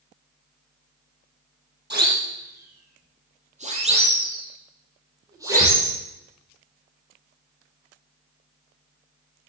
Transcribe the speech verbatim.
(no speech)